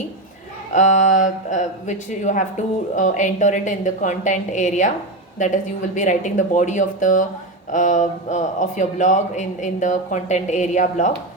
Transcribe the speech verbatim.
uh, uh, which you have to uh, enter it in the content area. That is, you will be writing the body of the uh, uh, of your blog in in the content area blog.